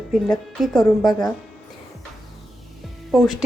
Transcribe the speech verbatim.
Recipe नक्की करून बघा. पौष्टिक